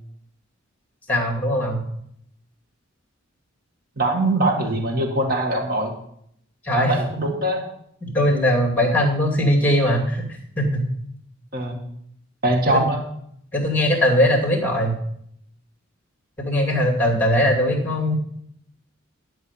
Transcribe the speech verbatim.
Sao đúng không ông? Đoán đoán kiểu gì mà như Conan vậy ông nội? Đoán vậy Trời, cũng đúng đó. tôi là bạn thân của Shinichi mà. Ừ. Cái Cái, cho đó. cái tôi nghe cái từ đấy là tôi biết rồi. Cái tôi nghe cái từ từ, từ đấy là tôi biết. Có